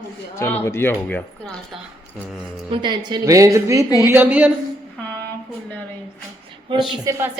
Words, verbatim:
चल वधिया हो गया कराता ਹੁਣ ਟੈਨਸ਼ਨ ਨਹੀਂ ਰੇਂਜ ਦੀ ਪੂਰੀ ਆਂਦੀ ਹੈ ਨਾ ਹਾਂ ਫੁੱਲ ਰੇਂਜ ਦਾ ਹੁਣ ਕਿਸੇ ਪਾਸੇ